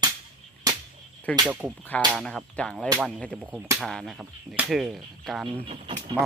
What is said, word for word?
ถึงจะคุ้มค่านะครับจ้างรายวันก็จะบ่คุ้มค่านะครับนี่คือการ